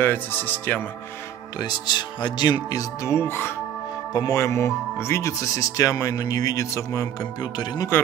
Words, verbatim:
системой. То есть один из двух, по-моему, видится системой, но не видится в моем компьютере. Ну,